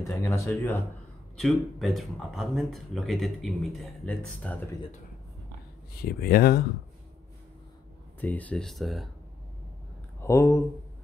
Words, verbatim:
I'm gonna show you a two bedroom apartment located in Mitte. Let's start the video tour. Here we are. This is the hall.